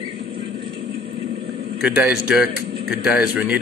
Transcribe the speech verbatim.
Good days, Dirk. Good days. We need